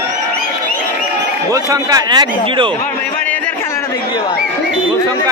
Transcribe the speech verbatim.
গোল সংখ্যা এক জিরো। গোল সংখ্যা